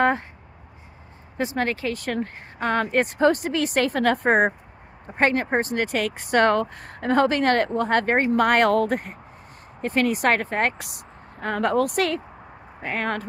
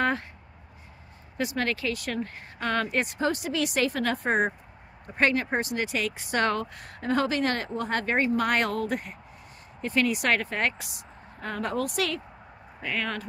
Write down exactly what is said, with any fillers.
Uh, this medication. Um, it's supposed to be safe enough for a pregnant person to take, so I'm hoping that it will have very mild, if any, side effects, um, but we'll see. And